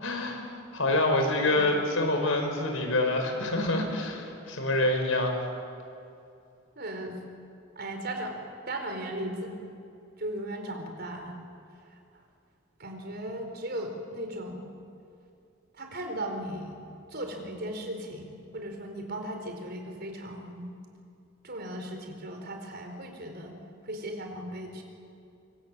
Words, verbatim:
好像我是一个生活不能自理的什么人一样。嗯，哎呀，家长家长眼里自就永远长不大，感觉只有那种他看到你做成了一件事情，或者说你帮他解决了一个非常重要的事情之后，他才会觉得会卸下防备去。